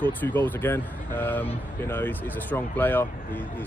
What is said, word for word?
Scored two goals again. Um, you know, he's, he's a strong player. He, he's